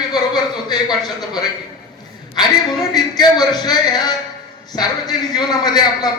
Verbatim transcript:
बरोबरच होते, एक वर्षाचा फरक आहे. आणि म्हणून इतके वर्ष ह्या सार्वजनिक जीवनामध्ये आपला